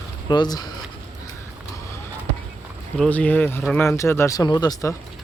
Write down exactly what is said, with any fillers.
रोज रोज हे हरणांचे दर्शन होत असतं.